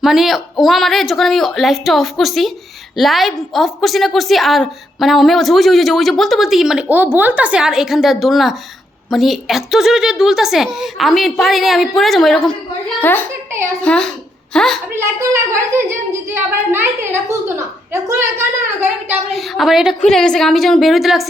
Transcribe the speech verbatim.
মানে ও আমারে যখন আমি লাইভটা অফ করছি, লাইভ অফ করছি না করছি আর মানে আমার মেয়ে বলছে ওই যে ওই যে ওই যে বলতে বলতে মানে ও বলতেছে আর এখান থেকে দোলনা মানে এত জোরে জোরে দুলতেছে আমি পারি না, আমি পড়ে যাবো এরকম। হ্যাঁ হ্যাঁ হ্যাঁ আবার এটা খুলে গেছে, আমি যখন বেরোতে লাগছি